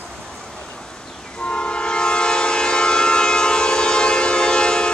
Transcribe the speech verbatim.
(no speech)